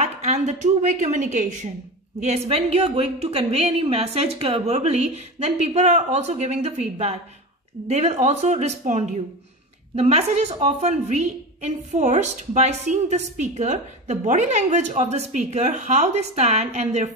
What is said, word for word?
and the two-way communication. Yes, when you are going to convey any message verbally, then people are also giving the feedback. They will also respond you. The message is often reinforced by seeing the speaker, the body language of the speaker, how they stand and their